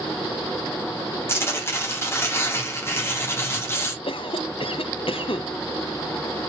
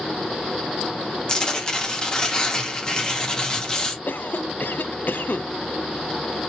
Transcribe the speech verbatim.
(no speech)